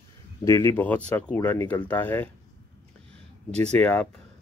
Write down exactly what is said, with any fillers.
daily बहुत सा कूड़ा निकलता है जिसे आप